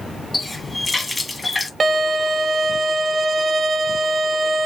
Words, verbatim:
(no speech)